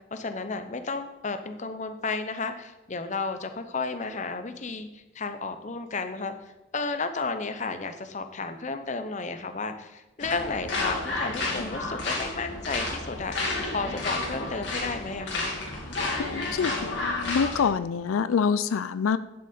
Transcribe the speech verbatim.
เพราะฉะนั้นน่ะไม่ต้องเอ่อเป็นกังวลไปนะคะเดี๋ยวเราจะค่อยๆมาหาวิธีทางออกร่วมกันนะคะเออแล้วตอนเนี้ยค่ะอยากจะสอบถามเพิ่มเติมหน่อยอะค่ะว่าเรื่องไหนนะคะที่ทำให้คุณรู้สึกว่าไม่มั่นใจที่สุดอะพอจะบอกเพิ่มเติมให้ได้ไหมอะคะรู้สึกว่าเมื่อก่อนเนี้ยเราสามารถ